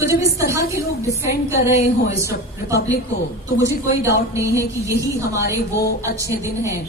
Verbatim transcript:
तो जब इस तरह के लोग डिफेंड कर रहे हो इस रिपब्लिक को, तो मुझे कोई डाउट नहीं है कि यही हमारे वो अच्छे दिन हैं